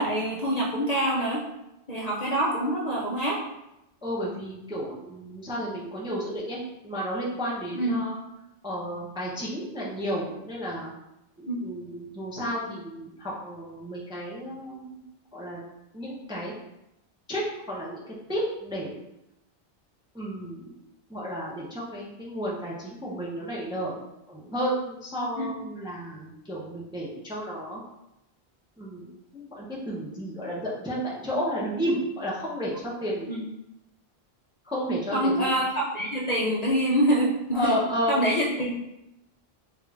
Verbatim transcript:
lại thu nhập cũng cao nữa, thì học cái đó cũng rất là ổn áp. Ừ, bởi vì kiểu sao thì mình có nhiều dự định ấy mà nó liên quan đến ừ. uh, tài chính là nhiều, nên là ừ. dù sao thì học mấy cái gọi là những cái trick hoặc là những cái tip để um, gọi là để cho cái cái nguồn tài chính của mình nó nảy nở hơn so ừ. là kiểu mình để cho nó um, gọi là cái từ gì gọi là dậm chân tại chỗ, là đứng im, gọi là không để cho tiền ừ. không để cho không, tiền uh, không để cho tiền đứng im ờ, ờ. không để cho tiền